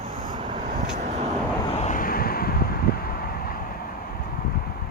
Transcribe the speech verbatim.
(no speech)